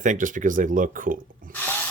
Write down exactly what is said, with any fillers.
I think just because they look cool.